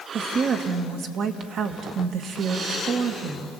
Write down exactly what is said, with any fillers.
The fear of him was wiped out in the fear for him.